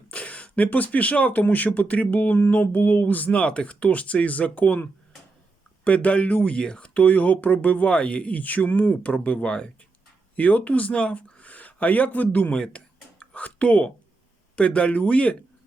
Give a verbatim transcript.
Не поспішав, тому що потрібно було узнати, хто ж цей закон педалює, хто його пробиває і чому пробивають. І от узнав. А як ви думаєте, хто педалює